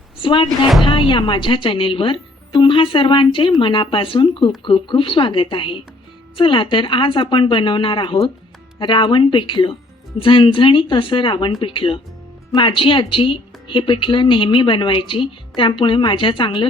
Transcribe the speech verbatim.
स्वादगाथा या माझ्या चॅनेलवर तुम्हा सर्वांचे मनापासून खूप खूप खूप स्वागत आहे. चला तर आज आपण बनवणार आहोत रावण पिठलं. झणझणीत असं रावण पिठलं. माझी आजी हे पिठलं नेहमी बनवायची, त्यामुळे माझ्या चांगलं